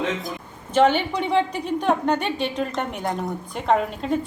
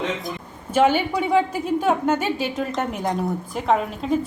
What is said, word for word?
জলের পরিবর্তে কিন্তু আপনাদের ডেটলটা মেলানো হচ্ছে, কারণ এখানে